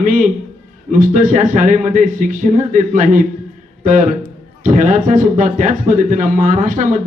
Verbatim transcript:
आम्ही नुसतंच या शाळेमध्ये शिक्षणच देत नाहीत तर खेळाचा सुद्धा त्याच पद्धतीने महाराष्ट्रामध्ये